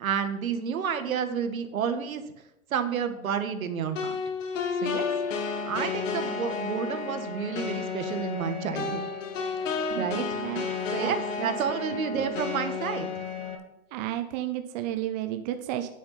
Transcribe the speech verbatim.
And these new ideas will be always somewhere buried in your heart. So, yes, I think the bo- boredom was really very special in my childhood, right? So, yes, that's all will be there from my side. I think it's a really very good session.